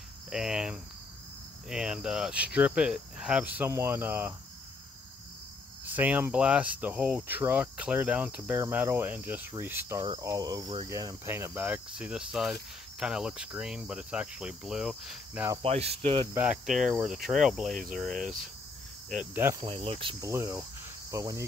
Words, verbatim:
and and uh, strip it, have someone uh, sandblast the whole truck, clear down to bare metal, and just restart all over again and paint it back. See, this side kind of looks green, but it's actually blue. Now if I stood back there where the Trailblazer is, it definitely looks blue, but when you